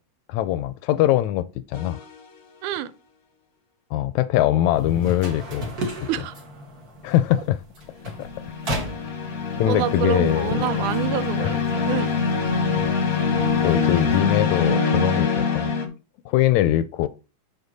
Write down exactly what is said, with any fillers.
하고 막 쳐들어오는 것도 있잖아. 응. 어, 페페 엄마 눈물 흘리고 그게. 근데 너가 그런 거 그게 워낙 많이 봐서 그렇지. 그 저희 님에도 적용이 있어서 코인을 잃고